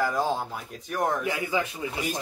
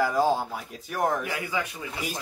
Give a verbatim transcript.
at all. I'm like, it's yours. Yeah, he's actually just he like